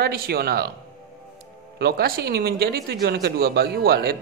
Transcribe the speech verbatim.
tradisional. Lokasi ini menjadi tujuan kedua bagi walet